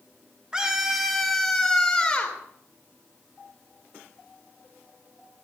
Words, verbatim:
(no speech)